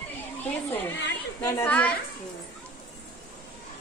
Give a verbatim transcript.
பேசு. நான் நிறைய